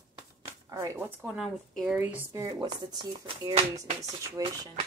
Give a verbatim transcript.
All right, what's going on with Aries, Spirit? What's the tea for Aries in this situation?